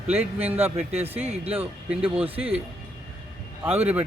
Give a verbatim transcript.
plate మీద పెట్టేసి ఇడ్లీ పిండి పోసి ఆవిరి